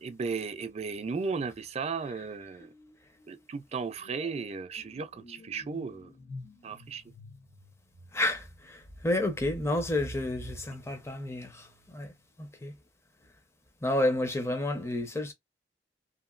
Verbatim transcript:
Et beh et beh, nous, on avait ça, heu, tout le temps au frais et heu, je te jure quand il fait chaud, heu, ça rafraîchit. Ouais, OK. Non, je je je ça me parle pas, mais ouais, OK. Non, ouais, moi j'ai vraiment les seuls